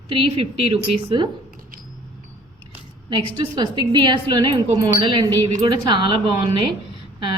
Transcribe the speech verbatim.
Three fifty rupees. Next స్వస్తిక్ దియాస్లోనే ఇంకో model అండి, ఇవి కూడా చాలా బాగున్నాయి.